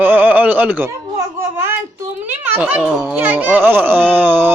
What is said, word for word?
all all গো ভগবান তুমি মাথা ঢুকিয়ে